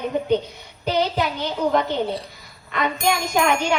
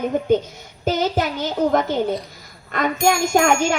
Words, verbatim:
होते ते त्याने उभा केले. आमचे आणि शहाजी